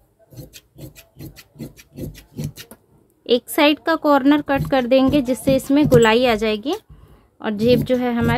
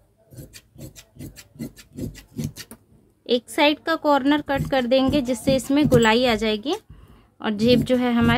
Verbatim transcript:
एक साइड का corner cut कर देंगे जिससे इसमें गोलाई आ जाएगी और जेब जो है हमारी